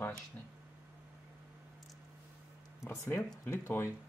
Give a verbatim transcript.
Браслет литой.